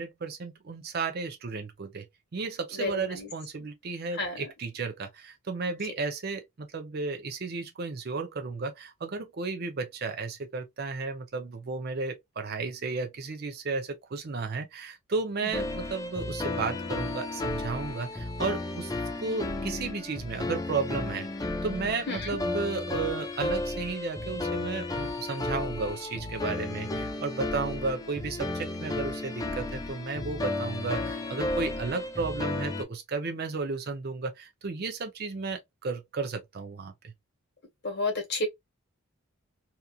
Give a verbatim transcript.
Hundred percent उन सारे student को दे। ये सबसे बड़ा वेरी नाइस। रिस्पॉन्सिबिलिटी है हाँ, एक टीचर का। तो मैं भी जी, ऐसे मतलब अ, इसी चीज़ को इंश्योर करूँगा, अगर कोई भी बच्चा ऐसे करता है मतलब वो मेरे पढ़ाई से या किसी चीज़ से ऐसे खुश ना है, तो मैं मतलब उससे बात करूँगा, समझाऊँगा और उसको किसी भी चीज़ में अगर प्रॉब्लम है, तो मैं मतलब हुँ, अ, अलग से ही जाके उसे मैं समझाऊँगा उस चीज़ के बारे में और बताऊँगा। कोई भी सब्जेक्ट में अगर उसे दिक्कत है, तो मैं वो बताऊँगा। अगर कोई अलग प्रॉब्लम है, तो उसका भी मैं सॉल्यूशन दूँगा। तो ये सब चीज़ मैं कर कर सकता हूँ वहाँ पे। बहुत अच्छी